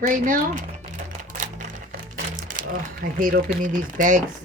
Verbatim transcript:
right now. Oh, I hate opening these bags.